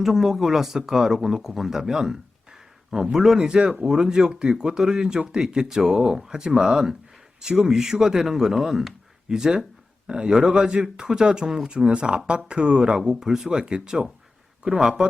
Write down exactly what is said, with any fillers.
종목이 올랐을까라고 놓고 본다면 어, 물론 이제 오른 지역도 있고 떨어진 지역도 있겠죠. 하지만 지금 이슈가 되는 거는 이제 여러 가지 투자 종목 중에서 아파트라고 볼 수가 있겠죠. 그럼 아파트